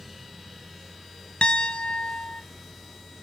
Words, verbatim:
(no speech)